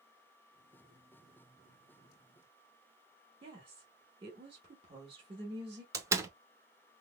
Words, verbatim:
Yes, it was proposed for the music.